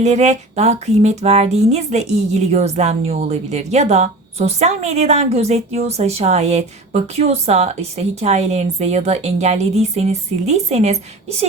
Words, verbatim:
daha kıymet verdiğinizle ilgili gözlemliyor olabilir. Ya da sosyal medyadan gözetliyorsa şayet, bakıyorsa işte hikayelerinize ya da engellediyseniz, sildiyseniz bir şey